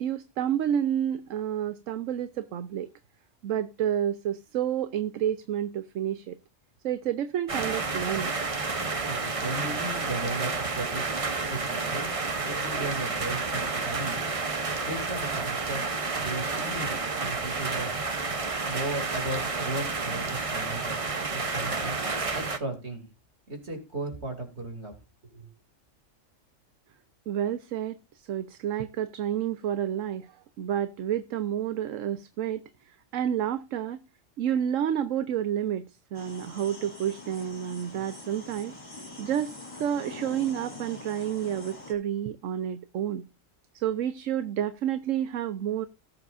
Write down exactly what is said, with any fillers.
You stumble in uh, stumble is a public, but uh, so, so encouragement to finish it. So it's a different kind of learning. So maybe the next step is is simple. Taking them a break from academics. Instead of just doing something repetitive, go about work like experiments and the extra thing. It's a core part of growing up. Well said. So it's like a training for a life, but with a more uh, sweat and laughter. You learn about your limits and how to push them, and that sometimes just uh, showing up and trying a victory on its own. So we should definitely have more